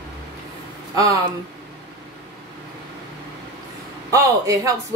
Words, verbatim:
Um, oh, it helps with